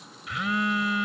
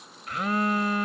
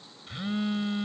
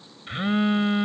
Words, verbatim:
(no speech)